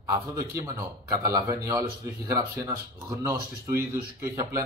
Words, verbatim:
Αυτό το κείμενο καταλαβαίνει όλος ότι το έχει γράψει ένας γνώστης του είδους και όχι απλά